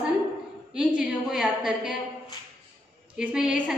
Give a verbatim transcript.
इन चीज़ों को याद करके इसमें ये